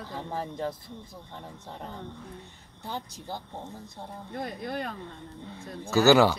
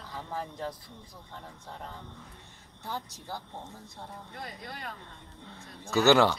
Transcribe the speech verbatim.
다만 이제 숭숭하는 사람, 다 지가 보는 사람. 요, 요양하는. 음. 그거는